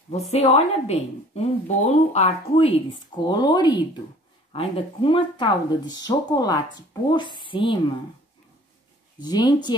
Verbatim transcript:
Você olha bem, um bolo arco-íris colorido, ainda com uma calda de chocolate por cima. Gente,